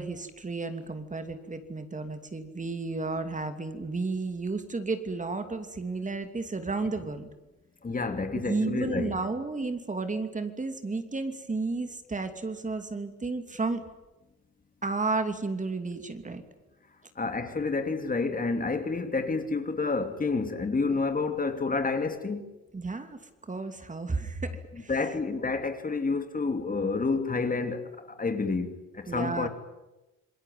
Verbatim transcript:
history and compare it with mythology, we are having we used to get lot of similarities around the world. Yeah, that is actually Even right. now in foreign countries, we can see statues or something from our Hindu religion, right? Uh, actually, that is right, and I believe that is due to the kings. And do you know about the Chola dynasty? Yeah, of course. How? That that actually used to uh, rule Thailand, I believe, at some point. Yeah,